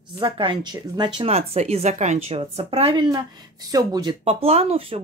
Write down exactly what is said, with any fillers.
заканч... начинаться и заканчиваться правильно. Все будет по плану, все